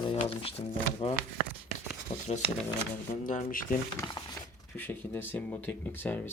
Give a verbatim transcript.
yazmıştım galiba. Faturasıyla beraber göndermiştim. Şu şekilde Simbo Teknik Servis